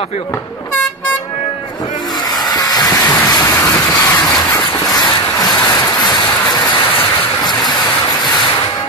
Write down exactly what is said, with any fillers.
Feel.